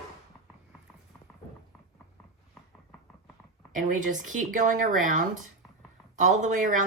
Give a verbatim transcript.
And we just keep going around all the way around